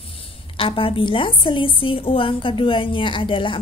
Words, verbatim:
Apabila selisih uang keduanya adalah